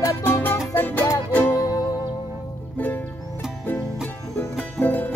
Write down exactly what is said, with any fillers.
a todo Santiago.